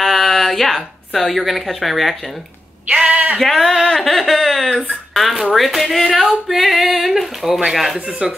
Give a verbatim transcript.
Uh, yeah, so you're gonna catch my reaction. Yes! Yes! I'm ripping it open! Oh my god, this is so exciting.